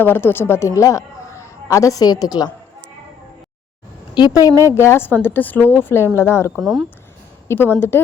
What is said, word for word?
வறுத்து வச்சோம் பார்த்தீங்களா, அதை சேர்த்துக்கலாம். இப்போயுமே கேஸ் வந்துட்டு ஸ்லோ ஃப்ளேமில் தான் இருக்கணும். இப்போ வந்துட்டு